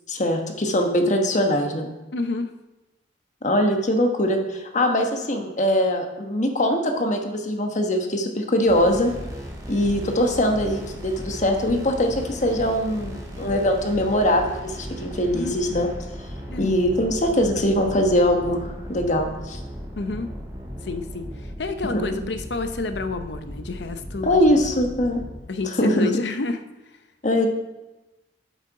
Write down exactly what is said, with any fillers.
Certo, que são bem tradicionais, né. Uhum. Olha, que loucura. Ah, mas assim, eh, me conta como é que vocês vão fazer, eu fiquei super curiosa e tô torcendo aí que dê tudo certo. O importante é que seja um um evento memorável, que vocês fiquem felizes, né. E tenho certeza que vocês vão fazer algo legal. Uhum. Sim, sim. É aquela coisa, o principal é celebrar o amor, né, de resto É isso, a gente se arranja. é. É.